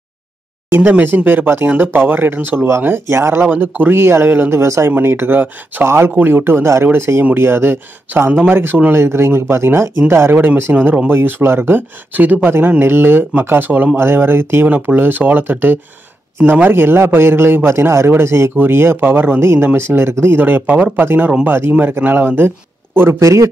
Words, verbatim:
இந்த மெஷின் பேர் பார்த்தீங்கன்னா வந்து பவர் ரேடர்னு சொல்லுவாங்க. யாரெல்லாம் வந்து குறுகிய அளவில் வந்து விவசாயம் பண்ணிக்கிட்டு இருக்கோம், ஸோ ஆள் கூலி விட்டு வந்து அறுவடை செய்ய முடியாது, ஸோ அந்த மாதிரி சூழ்நிலை இருக்கிறவங்களுக்கு பார்த்தீங்கன்னா இந்த அறுவடை மெஷின் வந்து ரொம்ப யூஸ்ஃபுல்லாக இருக்குது. ஸோ இது பார்த்தீங்கன்னா நெல், மக்காசோளம், அதே மாதிரி தீவனப்புல், சோளத்தட்டு, இந்த மாதிரி எல்லா பயிர்களையும் பார்த்தீங்கன்னா அறுவடை செய்யக்கூடிய பவர் வந்து இந்த மெஷினில் இருக்குது. இதோடைய பவர் பார்த்தீங்கன்னா ரொம்ப அதிகமாக இருக்கிறனால வந்து ஒரு பெரிய